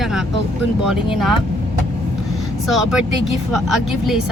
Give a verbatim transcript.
nga, kauton bowling ina. So, a birthday gift, a gift list